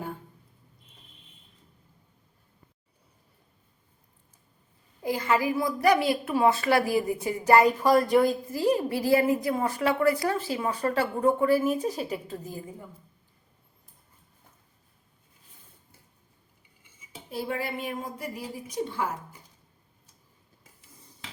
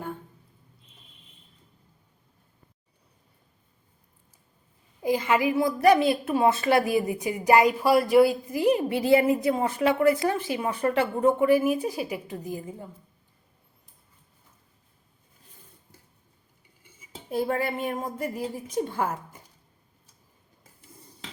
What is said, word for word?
এই হাঁড়ির মধ্যে আমি একটু মশলা দিয়ে দিচ্ছি, জায়ফল জয়িত্রী বিরিয়ানির যে মশলা করেছিলাম সেই মশলাটা গুঁড়ো করে নিয়েছি, সেটা একটু দিয়ে দিলাম। এইবারে আমি এর মধ্যে দিয়ে দিচ্ছি ভাত।